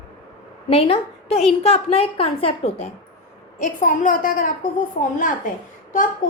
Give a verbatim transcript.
नहीं ना। तो इनका अपना एक कॉन्सेप्ट होता है, एक फॉर्मूला होता है। अगर आपको वो फॉर्मूला आता है तो आप